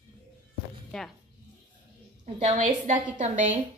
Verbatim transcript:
Já. Então esse daqui também